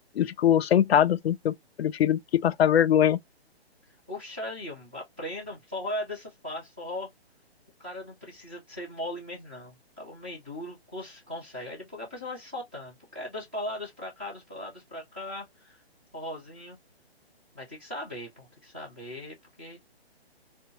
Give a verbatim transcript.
eu fico sentado, assim, porque eu prefiro do que passar vergonha. Oxa aí, aprendam, forró é dessa fase, forró o cara não precisa ser mole mesmo não. Tava meio duro, cons consegue. Aí depois a pessoa vai se soltando, porque é dois pra lá, dois pra cá, dois pra lá, dois pra cá, forrozinho. Mas tem que saber, pô, tem que saber, porque